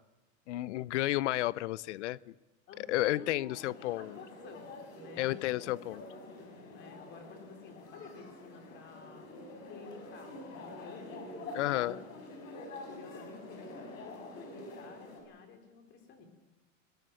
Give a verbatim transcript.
um, um ganho maior pra você, né? Eu, eu Aham. entendo o seu Não, a ponto. forçando, Eu né? entendo o seu ponto. Né? Agora, por exemplo, assim, sabe a medicina para clínica médica? Aham. Eu fiz medicina veterinária em área de nutricionista.